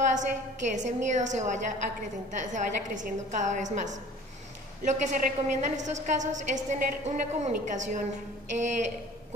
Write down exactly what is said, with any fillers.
hace que ese miedo se vaya, se vaya creciendo cada vez más. Lo que se recomienda en estos casos es tener una comunicación eh,